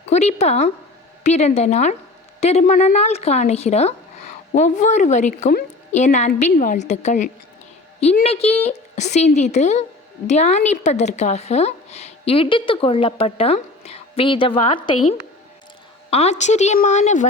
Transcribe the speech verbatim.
குறிப்பாக பிறந்த நாள், திருமண நாள் காணுகிற ஒவ்வொருவருக்கும் என் அன்பின் வாழ்த்துக்கள். இன்னைக்கு சிந்தித்து தியானிப்பதற்காக எடுத்து கொள்ளப்பட்ட வேத வார்த்தை ஆச்சரியமான